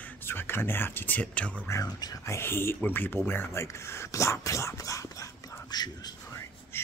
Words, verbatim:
So I kind of have to tiptoe around. I hate when people wear like blah, blah, blah, blah, blah shoes.